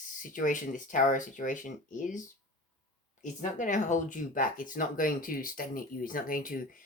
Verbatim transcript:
situation, this tower situation is, it's not going to hold you back. It's not going to stagnate you. It's not going to